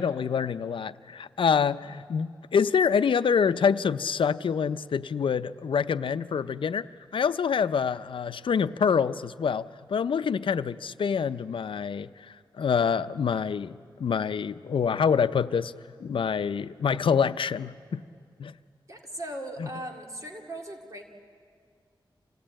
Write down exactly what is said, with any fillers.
definitely learning a lot. Uh, is there any other types of succulents that you would recommend for a beginner? I also have a, a string of pearls as well, but I'm looking to kind of expand my uh, my my oh how would I put this my my collection. Yeah, so um, string of pearls are great.